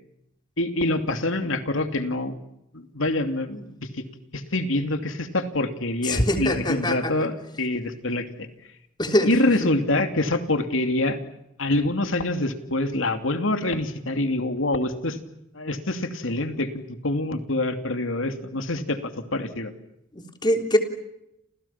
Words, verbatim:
Y, y lo pasaron, me acuerdo que no, vaya, me dije, ¿qué qué estoy viendo? ¿Qué es esta porquería? Y la dejé un rato y después la quité. Y resulta que esa porquería, algunos años después, la vuelvo a revisitar y digo, wow, esto es, esto es excelente. ¿Cómo me pude haber perdido esto? No sé si te pasó parecido. ¿Qué, qué?